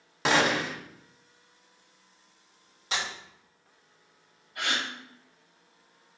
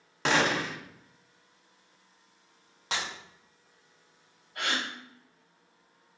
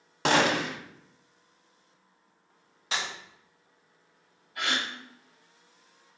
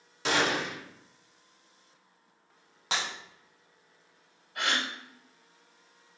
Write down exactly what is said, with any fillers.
(no speech)